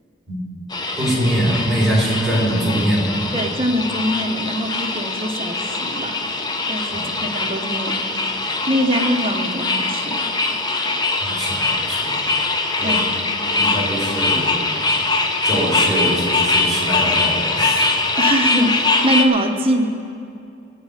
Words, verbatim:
都是面，那家是专门做面的。对，专门做面的，然后可以点一些小食，但是基本上都是面。那家面条我觉得好吃。好吃，好吃。对。一般都是叫我去，我就是去吃麦当劳。麦当劳近。